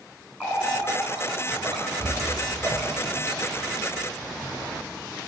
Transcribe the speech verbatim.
(no speech)